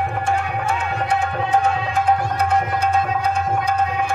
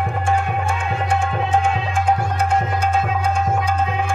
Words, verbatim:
(no speech)